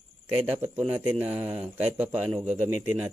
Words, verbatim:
Kaya dapat po natin na uh, kahit pa paano gagamitin natin